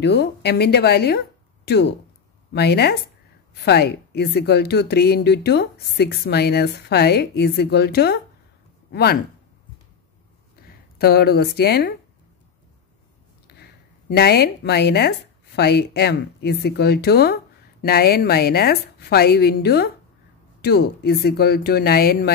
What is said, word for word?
To എമ്മിൻ്റെ value to minus five is equal to three into two six minus five is equal to one. Third question nine minus five M is equal to nine minus five into two is equal to nine